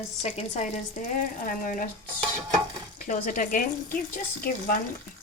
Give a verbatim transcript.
The second side is there, and I'm going to close it again. Give just give one